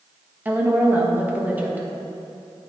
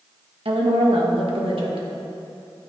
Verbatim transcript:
Eleanor alone looked belligerent.